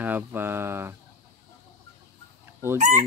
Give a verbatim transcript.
have uh, old